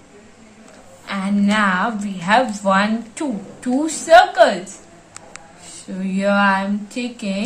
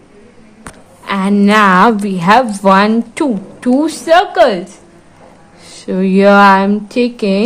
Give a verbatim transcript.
And now we have one, two, two circles. So here I am taking